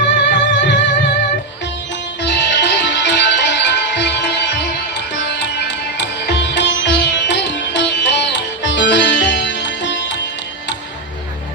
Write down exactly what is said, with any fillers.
(no speech)